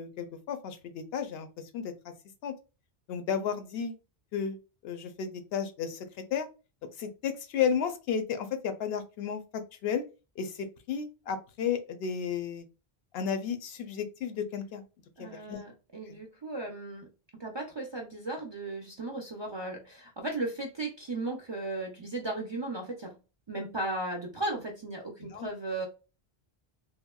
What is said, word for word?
quelquefois, enfin, je fais des tâches, j'ai l'impression d'être assistante. Donc d'avoir dit que, heu, je fais des tâches de secrétaire, donc c'est textuellement ce qui a été en fait, il y a pas d'argument factuel et c'est pris après des un avis subjectif de quelqu'un. Donc il y avait rien Heu et du coup, hem, tu as pas trouvé ça bizarre de justement recevoir, heu en fait, le fait est qu'il manque, heu, tu disais d'arguments, mais en fait, il y a même pas de preuves, en fait, il n'y a aucune non. preuve, heu